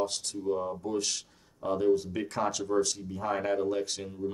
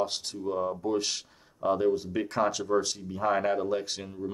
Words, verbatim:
lost to uh, Bush. Uh, there was a big controversy behind that election.